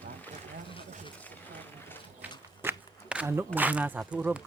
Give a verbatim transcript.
อนุโมทนาสาธุร่วม